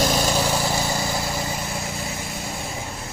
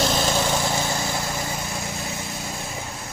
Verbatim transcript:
(no speech)